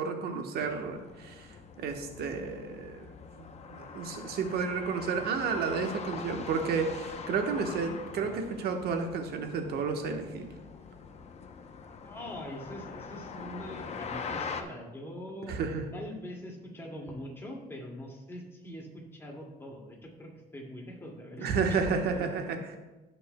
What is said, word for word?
reconocer, este, sí podría reconocer, ah, la de esa canción, porque creo que me sé, creo que he escuchado todas las canciones de todos los Silent Hill. Ah, eso es, eso es una... Yo tal vez he escuchado mucho, pero no sé si he escuchado todo. De hecho, creo que estoy muy lejos de haber escuchado todo.